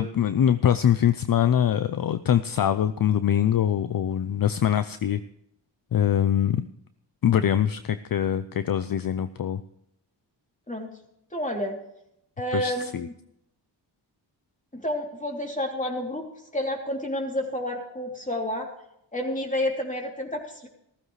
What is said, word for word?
no próximo fim de semana, tanto sábado como domingo, ou, ou na semana a seguir. Um, veremos o que, é que, que é que eles dizem no poll. Pronto. Então, olha... Depois uh, sim. Então, vou deixar lá no grupo. Se calhar continuamos a falar com o pessoal lá. A minha ideia também era tentar perceber